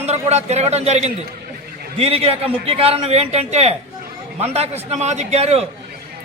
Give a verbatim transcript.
అందరూ కూడా తిరగడం జరిగింది. దీనికి యొక్క ముఖ్య కారణం ఏంటంటే మందా కృష్ణమాదిక్ గారు